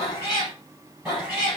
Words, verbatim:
(no speech)